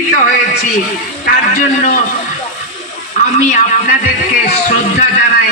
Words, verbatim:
হয়েছি, তার জন্য আমি আপনাদেরকে শ্রদ্ধা জানাই।